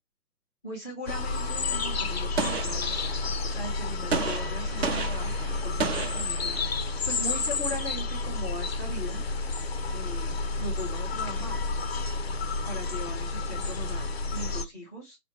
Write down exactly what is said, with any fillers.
Muy seguramente hemos vivido situaciones en que mi memoria ha sido borrada por diversas condiciones. Pues muy seguramente, como va esta vida, eh, nos volvamos a trabajar para llevar el sustento a los, a nuestros hijos